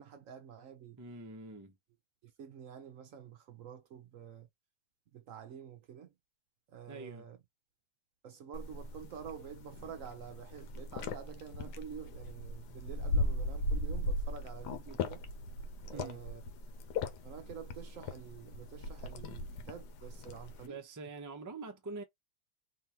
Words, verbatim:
حد قاعد معايا بي- امم. بيفيدني يعني مثلا بخبراته ب- بتعليمه وكده. ايوه. آه، بس برضو بطلت اقرا وبقيت بتفرج على بحيث بقيت عندي عاده كده ان انا كل يوم يعني بالليل قبل ما بنام كل يوم بتفرج على فيديو كده. امم. آه، قناه كده بتشرح ال... بتشرح الكتاب بس عن طريق. بس يعني عمرها ما هتكون